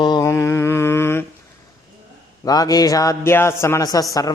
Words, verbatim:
வாகீஷாத்யாஸ்ஸ மனசः